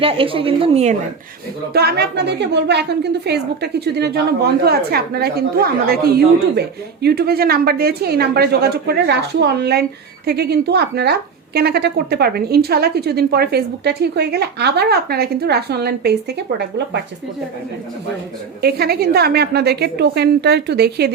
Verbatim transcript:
এসে কিন্তু নিয়ে নেন। তো আমি আপনাদেরকে বলবো এখন কিন্তু ফেসবুকটা কিছুদিনের জন্য বন্ধ আছে, আপনারা কিন্তু আমাদেরকে ইউটিউবে ইউটিউবে যে নাম্বার দিয়েছি এই নাম্বারে যোগাযোগ করে রাসু অনলাইন থেকে কিন্তু আপনারা কেনাকাটা করতে পারবেন। ইনশাআল্লাহ কিছুদিন পরে ফেসবুকটা ঠিক হয়ে গেলে আবারও আপনারা কিন্তু রাসু অনলাইন পেজ থেকে প্রোডাক্টগুলো পারচেস করতে পারবেন। এখানে কিন্তু আমি আপনাদেরকে টোকেনটা একটু দেখিয়ে